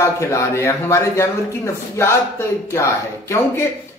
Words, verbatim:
खिला रहे हैं, हमारे जानवर की नफ्सियात क्या है, क्योंकि